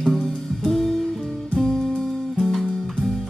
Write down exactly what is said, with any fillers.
(no speech)